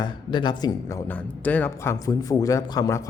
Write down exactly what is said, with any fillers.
ได้รับสิ่งเหล่านั้นจะได้รับความฟื้นฟูจะได้รับความรัก